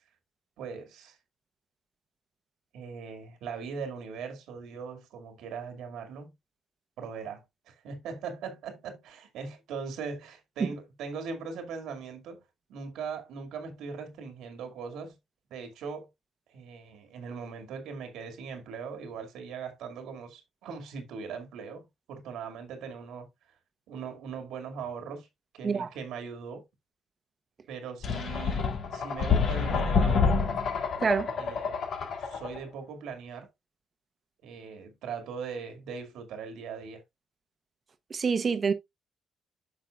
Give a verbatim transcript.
pues eh, la vida, el universo, Dios, como quieras llamarlo, proveerá. Entonces, tengo, tengo siempre ese pensamiento, nunca, nunca me estoy restringiendo cosas. De hecho, eh, en el momento de que me quedé sin empleo, igual seguía gastando como, s- como si tuviera empleo. Afortunadamente tenía unos, unos, unos buenos ahorros que, Ya, que me ayudó, pero sí, sí me gusta en general. claro. eh, Soy de poco planear, eh, trato de, de disfrutar el día a día. Sí, sí, te